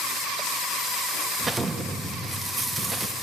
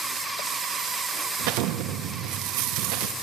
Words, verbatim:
(no speech)